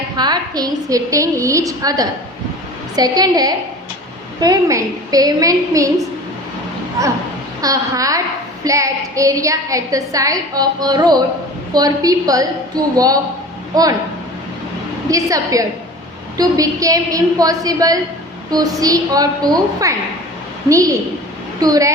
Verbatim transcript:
Hard things hitting each other. Second है pavement. Pavement means a hard flat area at the side of a road for people to walk on. Disappeared. To became impossible to see or to find. Kneeling. To